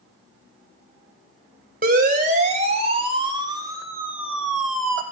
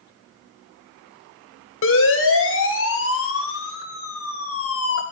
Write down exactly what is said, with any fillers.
(no speech)